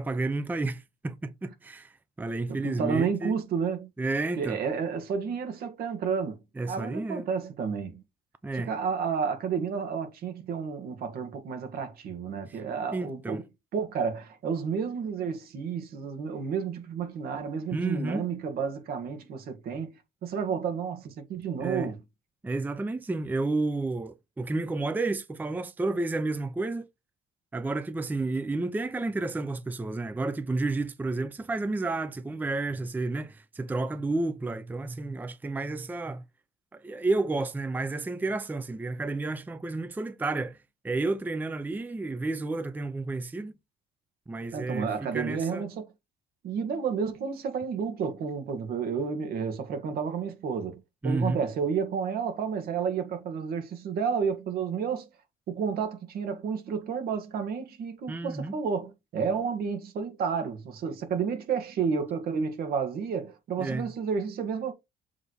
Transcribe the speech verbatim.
pagando não tá indo. Falei, Não não tá dando nem infelizmente. custo, né? É, Porque então. é, é- é só dinheiro seu que tá entrando. É Ah, só mas dinheiro. acontece também. Só que a, É. a- a academia ela, ela tinha que ter um, um fator um pouco mais atrativo, né? Porque, ah, o, Então. o- pô, cara, é os mesmos exercícios, os me- o mesmo tipo de maquinário, a mesma Uhum. dinâmica, basicamente, que você tem. Então você vai voltar, nossa, isso aqui de É. novo. É exatamente sim. Eu, o que me incomoda é isso, que eu falo, nossa, toda vez é a mesma coisa. Agora, tipo assim, e, e não tem aquela interação com as pessoas, né? Agora, tipo, no jiu-jitsu, por exemplo, você faz amizade, você conversa, você, né? Você troca dupla. Então, assim, eu acho que tem mais essa. Eu gosto, né? Mais dessa interação, assim. Porque na academia eu acho que é uma coisa muito solitária. É eu treinando ali, vez ou outra tem algum conhecido, mas Ah, então, é, a fica academia é nessa. realmente só. E o negócio mesmo quando você vai em dupla, com, por exemplo, eu, eu só frequentava com a minha esposa. Então, o que Uhum, acontece? Eu ia com ela, tal, mas ela ia para fazer os exercícios dela, eu ia para fazer os meus. O contato que tinha era com o instrutor, basicamente, e o que você uhum, falou. É um ambiente solitário. Se, você- se a academia estiver cheia ou que a academia estiver vazia, para você fazer é, esse exercício é mesmo.